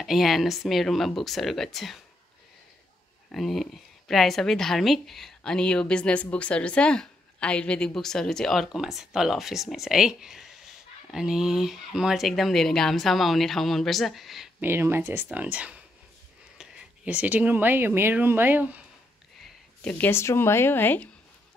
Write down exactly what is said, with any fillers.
यहाँ हेर्नुहोस् मेरो रुममा बुक्सहरू गर्छ अनि प्राय सबै धार्मिक अनि यो बिजनेस बुक्सहरू छ आयुर्वेदिक बुक्सहरू चाहिँ अर्कोमा छ तल अफिसमै छ है अनि मलाई चाहिँ एकदम धेरै घामसाम आउने ठाउँ मनपर्छ मेरो रुममा चाहिँ यस्तो हुन्छ यो सिटिङ रुम भयो यो मेरो रुम भयो त्यो गेस्ट रुम भयो है